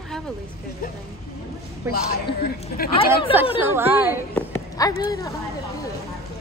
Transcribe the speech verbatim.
I have a least favorite thing. Liar. That's such a lie. I really don't know what it is.